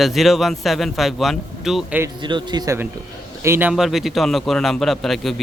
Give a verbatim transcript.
Zero one seven five one two eight zero three seven two. এই number ব্যতীত অন্য কোনো নাম্বার আপনারা কেউ